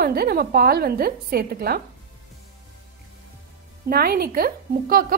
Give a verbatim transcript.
வந்து நம்ம பால் வந்து சேர்த்துக்கலாம். நான் இன்னைக்கு முக்கால் கப்